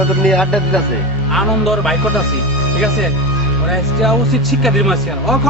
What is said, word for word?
আড্ডা দিতেছে আনন্দর বাইকট আছি ঠিক আছে ওরা উচিত শিক্ষা দিতে মাসি আর